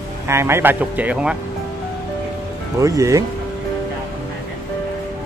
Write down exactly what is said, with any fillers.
hai mấy ba chục triệu không á, bữa diễn.